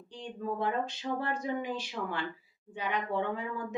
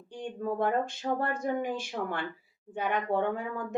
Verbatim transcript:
ঈদ মোবারক সবার জন্যই সমান। যারা গরমের মধ্যে